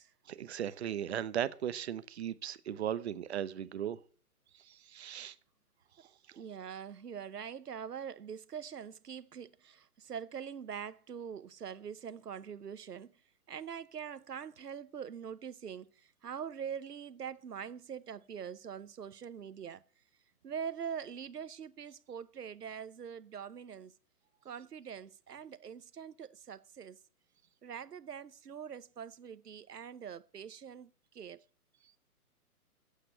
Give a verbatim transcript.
Exactly, and that question keeps evolving as we grow. Yeah, you are right. Our discussions keep cl- circling back to service and contribution, and I can, can't help noticing how rarely that mindset appears on social media, where uh, leadership is portrayed as uh, dominance, confidence, and instant success rather than slow responsibility and uh, patient care.